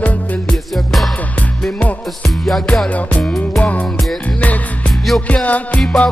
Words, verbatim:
Don't feel this your cup. Me must see a girl who won't get next. You can't keep a